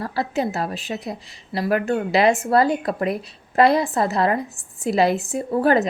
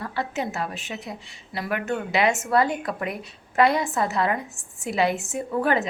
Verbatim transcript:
अत्यंत आवश्यक है। नंबर दो, डैश वाले कपड़े प्रायः साधारण सिलाई से उघड़ जाते